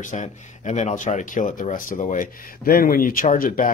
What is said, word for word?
percent, and then I'll try to kill it the rest of the way. Then when you charge it back